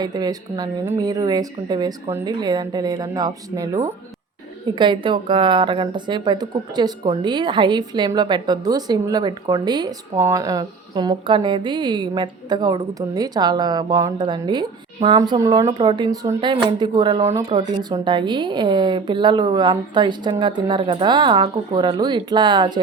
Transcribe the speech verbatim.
అయితే వేసుకున్నాను నేను. మీరు వేసుకుంటే వేసుకోండి, లేదంటే లేదండి, ఆప్షనల్. ఇక అయితే ఒక అరగంట సేపు అయితే కుక్ చేసుకోండి. హై ఫ్లేమ్లో పెట్టొద్దు, సిమ్లో పెట్టుకోండి. స్పా ముక్క అనేది మెత్తగా ఉడుకుతుంది, చాలా బాగుంటుందండి. మాంసంలోనూ ప్రోటీన్స్ ఉంటాయి, మెంతి కూరలోనూ ప్రోటీన్స్ ఉంటాయి. పిల్లలు అంత ఇష్టంగా తిన్నారు కదా ఆకుకూరలు, ఇట్లా